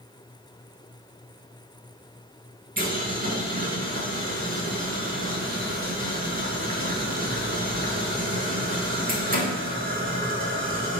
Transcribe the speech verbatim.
(no speech)